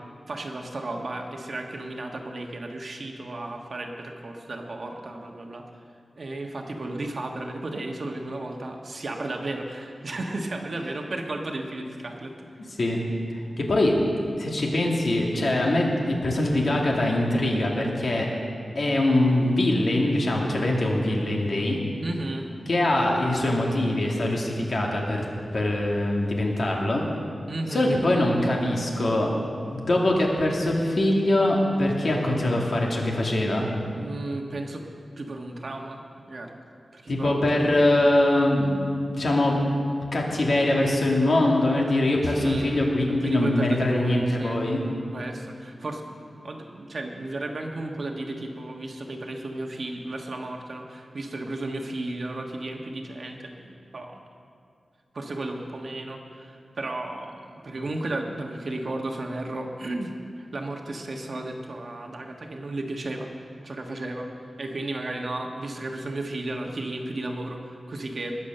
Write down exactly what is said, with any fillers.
facendo sta roba, e si era anche nominata colei che era riuscito a fare il percorso della porta, bla bla bla. E infatti poi lo rifà per avere i poteri, solo che una volta si apre davvero, si apre davvero per colpa del figlio di Scarlet. Sì, che poi se ci pensi, cioè a me il personaggio di Agatha intriga perché è un villain, diciamo, cioè veramente è un villain dei, mm-hmm. che ha i suoi motivi, è stata giustificata per, per diventarlo, mm-hmm. solo che poi non capisco, dopo che ha perso il figlio, perché ha continuato a fare ciò che faceva? Mm, penso più per un trauma. Tipo per, diciamo, cattiveria verso il mondo, per dire io ho perso un figlio, quindi non mi meritare niente poi. Può essere. Forse, cioè, mi verrebbe anche un po' da dire, tipo, visto che hai preso il mio figlio, verso la morte, no? Visto che hai preso il mio figlio, ora ti riempi di gente. Oh. Forse quello un po' meno, però, perché comunque da, da quel che ricordo, se non erro, la morte stessa aveva detto ad Agatha che non le piaceva ciò che faceva, e quindi magari no, visto che hai preso mio figlio, allora ti riempi di lavoro, così che